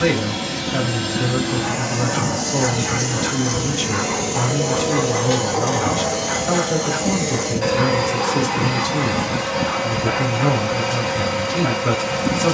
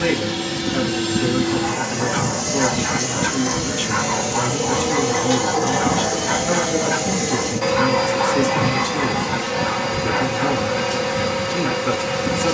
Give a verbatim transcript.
Later, having observed that the evolution of soil between trees and nature, finding material in later lives, held that the quantitative balance exists in the material, all differing more than what guaranteed, but some